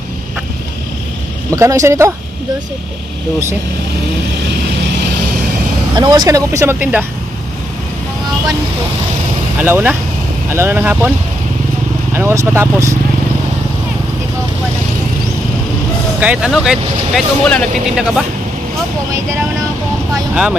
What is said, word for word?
Magkano isa nito? Dose po. Dose. Hmm. Anong oras ka nag-umpisa magtinda? Mga one po. Alaw na? Alaw na ng hapon? Anong oras matapos? Hindi ko po alam po. Kahit ano, kahit, kahit umulan, nagtitinda ka ba? Opo, may dalawa naman po ang payong. Ah,